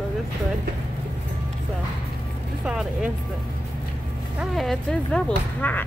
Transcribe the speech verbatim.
yesterday. So, this all the essence. I had this, that was hot.